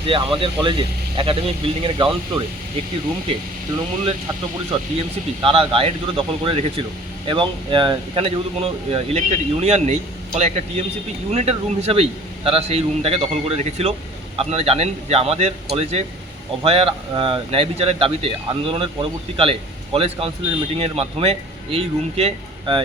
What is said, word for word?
যে আমাদের কলেজের একাডেমিক বিল্ডিংয়ের গ্রাউন্ড ফ্লোরে একটি রুমকে তৃণমূলের ছাত্র পরিষদ টিএমসিপি তারা গায়ের জোরে দখল করে রেখেছিল এবং এখানে যেহেতু কোনো ইলেক্টেড ইউনিয়ন নেই ফলে একটা টিএমসিপি ইউনিটের রুম হিসাবেই তারা সেই রুমটাকে দখল করে রেখেছিল। আপনারা জানেন যে আমাদের কলেজে অভয়ার ন্যায় বিচারের দাবিতে আন্দোলনের পরবর্তীকালে কলেজ কাউন্সিলের মিটিংয়ের মাধ্যমে এই রুমকে